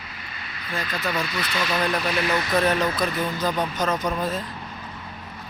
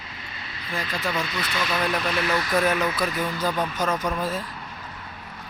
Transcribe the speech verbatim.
रॅकाचा भरपूर stock available आहे, लवकर या, लवकर घेऊन जा बंपर ऑफरमध्ये.